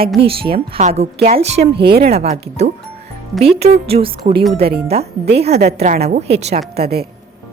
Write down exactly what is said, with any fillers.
Magnesium ಹಾಗೂ calcium ಹೇರಳವಾಗಿದ್ದು beetroot juice ಕುಡಿಯುವುದರಿಂದ ದೇಹದ ತ್ರಾಣವು ಹೆಚ್ಚಾಗ್ತದೆ.